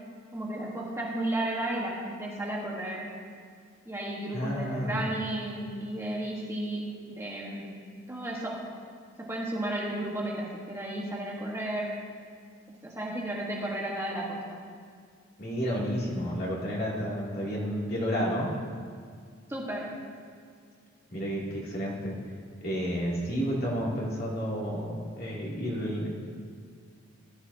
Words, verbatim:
como que la costa es muy larga y la gente sale a correr. Y hay grupos de running y de bici, de todo eso. Se pueden sumar a algún grupo mientras estén ahí, salen a correr. O sea, es literalmente correr acá de la costa. Mira, buenísimo. La costanera está, está bien, bien lograda, ¿no? Súper. Mira qué, qué excelente. Eh, sí, pues estamos pensando eh, ir